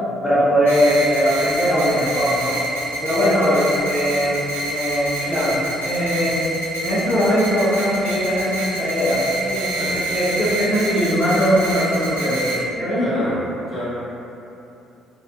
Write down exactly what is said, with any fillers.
para poder aprender a un mejor, ¿no? Pero bueno, este, eh, mira, eh, en este momento creo que ya tengo esta idea. ¿Qué es el más